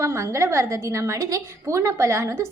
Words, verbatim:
ಮಂಗಳವಾರದ ದಿನ ಮಾಡಿದರೆ ಪೂರ್ಣ ಫಲ ಅನ್ನೋದು